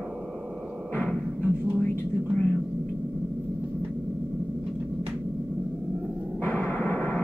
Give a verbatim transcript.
Avoid the ground.